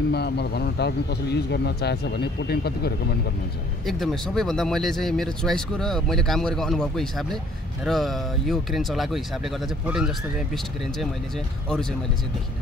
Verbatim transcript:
मलाई भनौँ टार्गेट कसैले युज गर्न चाहेछ भने प्रोटिन कतिको रेकमेन्ड गर्नुहुन्छ? एकदमै सबैभन्दा मैले चाहिँ मेरो चोइसको र मैले काम गरेको अनुभवको हिसाबले र यो क्रेन चलाएको हिसाबले गर्दा चाहिँ प्रोटिन जस्तो चाहिँ बेस्ट क्रेन चाहिँ मैले चाहिँ अरू चाहिँ मैले चाहिँ देखिनँ।